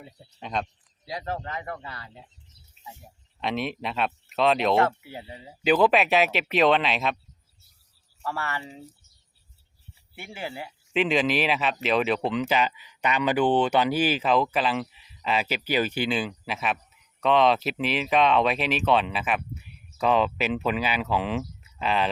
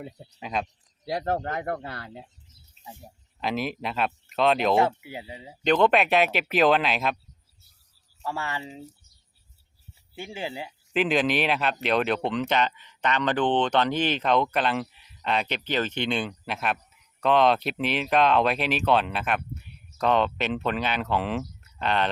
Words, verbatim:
นะครับเดี๋ยวต้องได้ต้องงานเนี่ยอันนี้นะครับก็เดี๋ยวเดี๋ยวก็แปลกใจเก็บเกี่ยววันไหนครับประมาณสิ้นเดือนเนี้ยสิ้นเดือนนี้นะครับเดี๋ยวเดี๋ยวผมจะตามมาดูตอนที่เขากำลังเก็บเกี่ยวอีกทีหนึ่งนะครับก็คลิปนี้ก็เอาไว้แค่นี้ก่อนนะครับก็เป็นผลงานของ